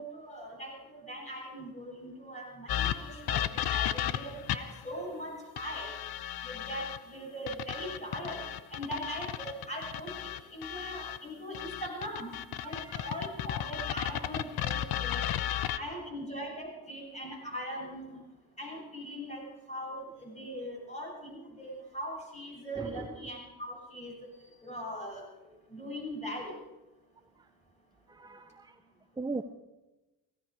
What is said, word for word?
uh, like when I am going to a my place, then I will have so much height with that will be very tired, and then I put I put it into a, into Instagram. Then all uh, like I am uh, I am enjoying that trip, and I am I am feeling like how they all things they how she is uh, lucky and how she is uh, doing well. Oh,